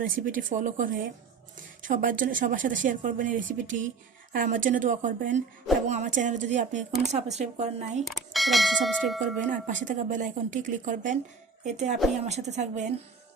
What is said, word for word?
রেসিপিটি ফলো করে সবার জন্য সবার সাথে শেয়ার করবেন এই রেসিপিটি, আর আমার জন্য দোয়া করবেন। এবং আমার চ্যানেলে যদি আপনি এখনও সাবস্ক্রাইব করেন নাই তাহলে অবশ্যই সাবস্ক্রাইব করবেন, আর পাশে থাকা বেল আইকনটি ক্লিক করবেন, এতে আপনি আমার সাথে থাকবেন।